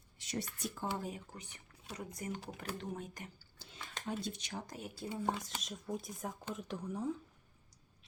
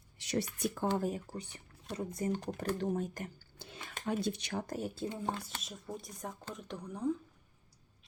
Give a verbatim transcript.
щось цікаве, якусь родзинку придумайте. А дівчата, які у нас живуть за кордоном,